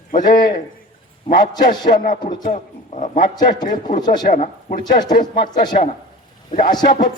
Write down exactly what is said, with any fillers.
म्हणजे मागच्या शाना पुढचा मागच्या स्टेज पुढचा शाना पुढच्या स्टेज मागचा शाना म्हणजे अशा